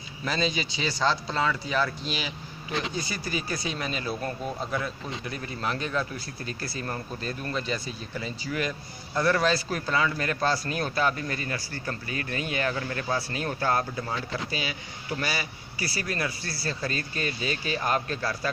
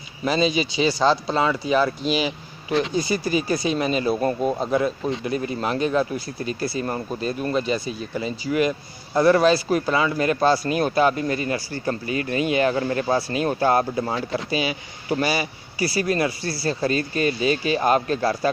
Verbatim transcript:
मैंने ये छः सात प्लांट तैयार किए हैं, तो इसी तरीके से ही मैंने लोगों को अगर कोई डिलीवरी मांगेगा तो इसी तरीके से ही मैं उनको दे दूंगा, जैसे ये कलेंचू है। अदरवाइज़ कोई प्लांट मेरे पास नहीं होता, अभी मेरी नर्सरी कंप्लीट नहीं है, अगर मेरे पास नहीं होता, आप डिमांड करते हैं तो मैं किसी भी नर्सरी से ख़रीद के ले के आपके घर तक